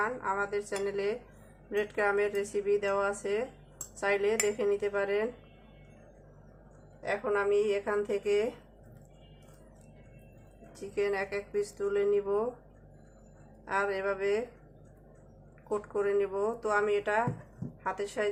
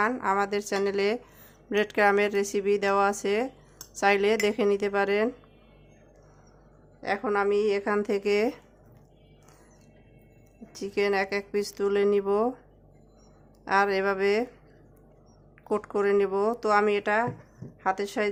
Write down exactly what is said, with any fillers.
আমাদের চ্যানেলে bread ক্রামের recipe দেওয়া আছে, চাইলে দেখে নিতে পারেন। এখন আমি এখান থেকে চিকেন এক এক পিস তুলে নিব আর এভাবে কোট করে নেব। তো আমি এটা হাতের সাহায্যে